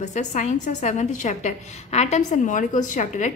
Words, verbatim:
Science of seventh chapter, Atoms and Molecules chapter